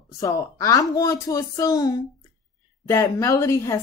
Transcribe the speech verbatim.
So I'm going to assume that Melody has